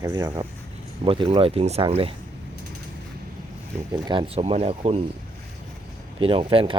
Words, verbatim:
ครับพี่น้องครับบ่ถึงร้อยถึงสั่งเลยนี่เป็นการสมนาคุณพี่น้องแฟนครับ